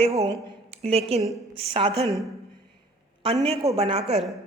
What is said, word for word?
हो, लेकिन साधन अन्य को बनाकर